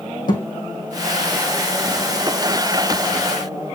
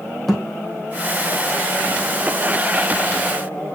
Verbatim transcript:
(no speech)